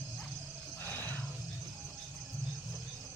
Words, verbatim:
(no speech)